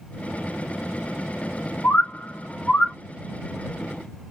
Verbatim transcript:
(no speech)